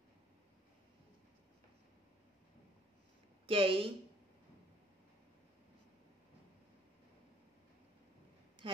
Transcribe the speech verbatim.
chị